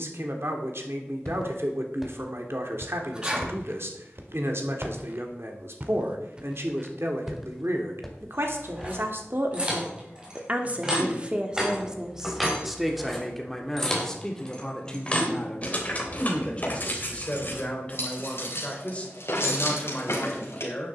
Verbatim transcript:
came about which made me doubt if it would be for my daughter's happiness to do this, inasmuch as the young man was poor, and she was delicately reared. The question was asked thoughtlessly, but answered with fierce earnestness. The mistakes I make in my manner of speaking upon it to you, madam, do the justice to set me down to my want of practice, and not to my want of care.